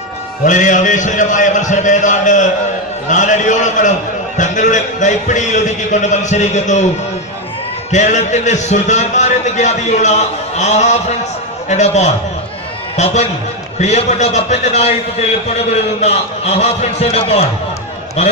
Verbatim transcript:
വളരെ ആവേശകരമായ മത്സരം ഏതാണ്ട് നാലടിയോളം കടം തങ്ങളുടെ കൈപ്പിടിയിൽ ഒതുക്കിക്കൊണ്ട് മത്സരിക്കുന്നു. കേരളത്തിന്റെ സുൽത്താൻമാരെന്ന് ഖ്യാതിയുള്ള ആഹാ ഫ്രണ്ട്സ് എടപ്പാൾ പപ്പൻ, പ്രിയപ്പെട്ട പപ്പന്റെ നായകത്തിൽ പടപെടുന്ന ആഹാ ഫ്രണ്ട്സ് എടപ്പാൾ